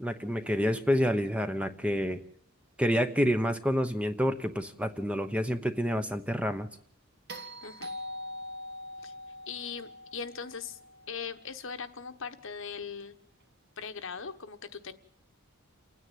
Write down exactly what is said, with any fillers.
la que me quería especializar, en la que quería adquirir más conocimiento porque pues la tecnología siempre tiene bastantes ramas. Ujú. Y, y entonces, eh, eso era como parte del pregrado, como que tú tenías